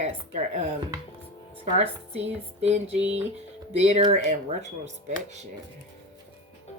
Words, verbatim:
um, scarcity, stingy, bitter, and retrospection.